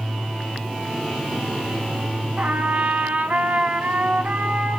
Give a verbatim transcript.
(no speech)